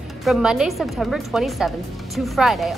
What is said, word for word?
From Monday, September twenty-seventh to Friday,